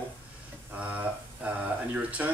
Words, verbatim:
uh, uh, and you return